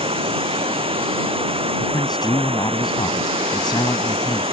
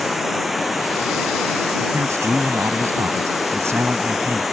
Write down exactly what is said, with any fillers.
The prince drew them out of his pockets, and silently approached.